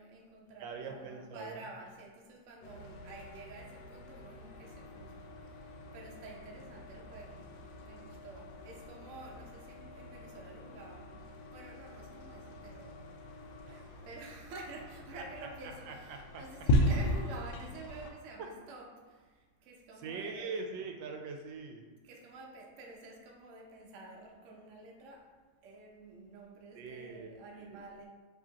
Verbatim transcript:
encontrar cómo cuadraba, ¿sí? Entonces cuando ahí llega ese punto uno como que se puso. Pero está interesante el juego, me gustó. Es como, no sé si en Venezuela lo jugaban, bueno, no, no sé cómo es el tema, pero ahora que lo pienso, no sé si ustedes jugaban ese juego que se llama Stop, que es como... Sí, sí, claro que sí. Que es como, de, pero ese es como de pensar con una letra en nombres sí. de animales.